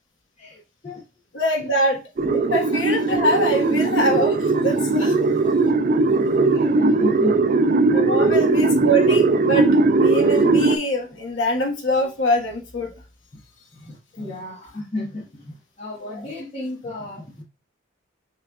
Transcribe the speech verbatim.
Like that. If I feel to have, I will have. Oh, that's my mom will be scolding, but we will be in random flow for junk food. Yeah. Uh, what do you think? Uh,